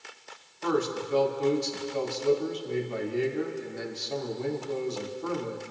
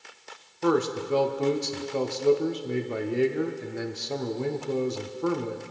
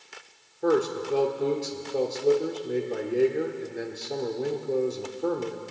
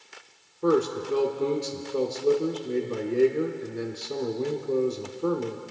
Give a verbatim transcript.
First, the felt boots and felt slippers made by Jaeger, and then summer wind clothes and fur mitts